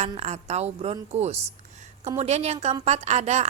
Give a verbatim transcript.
atau bronkus. Kemudian yang keempat ada